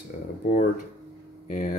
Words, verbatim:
uh, board, and